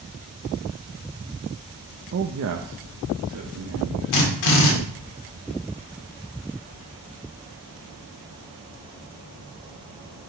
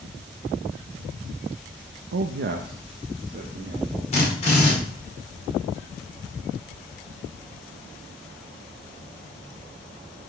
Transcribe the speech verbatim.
Oh, yes, certainly.